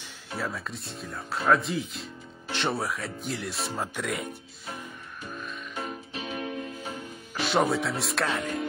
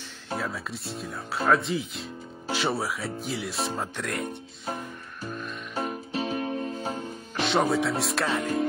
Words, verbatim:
Я на крестителя. Ходить. Что вы хотели смотреть? Что вы там искали?